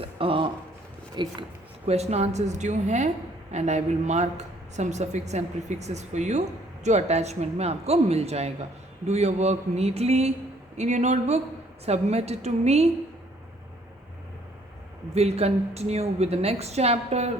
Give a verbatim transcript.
एक question answers due हैं and I will mark some suffix and prefixes for you जो attachment में आपको मिल जाएगा. Do your work neatly in your notebook, submit it to me. We'll continue with the next chapter.